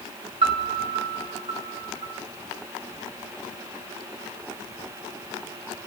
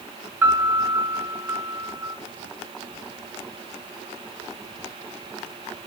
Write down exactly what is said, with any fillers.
(no speech)